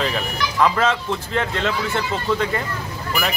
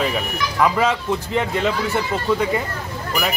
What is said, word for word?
হয়ে গেলেন। আমরা কোচবিহার জেলা পুলিশের পক্ষ থেকে ওনাকে